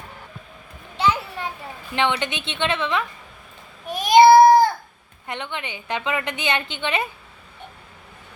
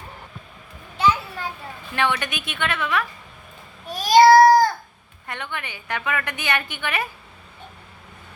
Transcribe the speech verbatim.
না ওটা দিয়ে কি করে বাবা? হ্যালো করে। তারপর ওটা দিয়ে আর কি করে?